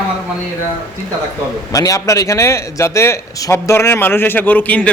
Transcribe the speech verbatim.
আমার মানে এটা চিন্তা রাখতে হবে, মানে আপনার এখানে যাতে সব ধরনের মানুষ এসে গরু কিনতে